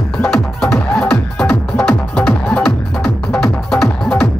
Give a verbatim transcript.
(no speech)